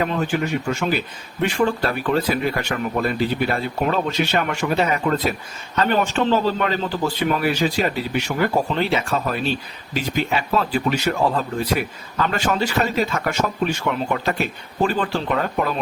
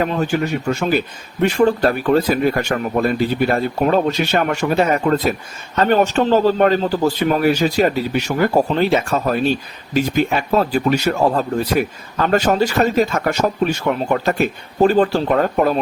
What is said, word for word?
কেমন হয়েছিল সেই প্রসঙ্গে বিস্ফোরক দাবি করেছেন রেখা শর্মা। বলেন, ডিজিপি রাজীব কুমার অবশেষে আমার সঙ্গে দেখা করেছেন। আমি অষ্টম নভেম্বরের মতো পশ্চিমবঙ্গে এসেছি আর ডিজিপির সঙ্গে কখনোই দেখা হয়নি। ডিজিপি একমত যে পুলিশের অভাব রয়েছে। আমরা সন্দেশখালীতে থাকা সব পুলিশ কর্মকর্তাকে পরিবর্তন করার পরামর্শ